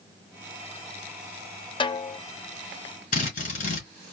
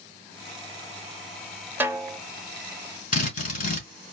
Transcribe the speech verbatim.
(no speech)